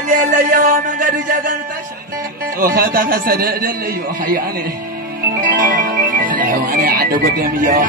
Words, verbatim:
يوم قد جدلت وخذ خسد دليو حياني الحواني عند قدامي